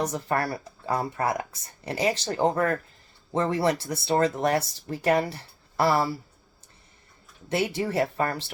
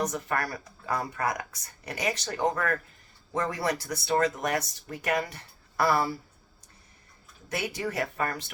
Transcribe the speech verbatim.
of farm um, products. And actually over where we went to the store the last weekend, um, they do have farm stores.